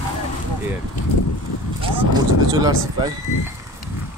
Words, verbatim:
এই সামুদ্রে চলে আসছে প্রায়।